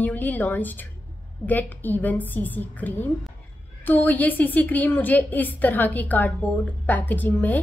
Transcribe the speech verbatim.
Newly launched get even CC cream. तो ये CC cream मुझे इस तरह की कार्डबोर्ड पैकेजिंग में